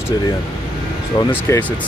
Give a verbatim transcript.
in. So in this case, it's